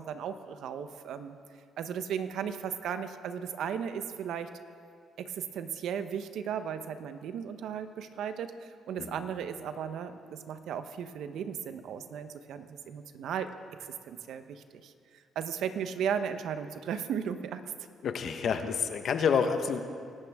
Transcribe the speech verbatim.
dann auch rauf. Ähm, also deswegen kann ich fast gar nicht, also das eine ist vielleicht existenziell wichtiger, weil es halt meinen Lebensunterhalt bestreitet, und das andere ist aber, ne, das macht ja auch viel für den Lebenssinn aus, ne? Insofern ist es emotional existenziell wichtig. Also es fällt mir schwer, eine Entscheidung zu treffen, wie du merkst. Okay, ja, das kann ich aber auch absolut